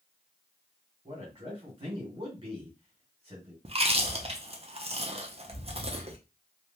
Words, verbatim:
What a dreadful thing it would be, said the